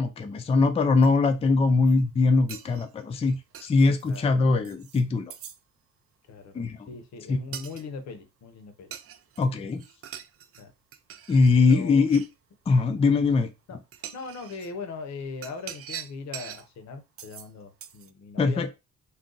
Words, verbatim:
que me sonó, pero no la tengo muy bien ubicada, pero sí, sí he escuchado claro. el título. Claro, sí, sí, sí, es muy linda peli, muy linda peli. Ok. Claro. Y, pero... y, y uh, dime, dime. No, no, no que bueno, eh, ahora me tengo que ir a, a cenar, está llamando mi, mi novia. Perfecto.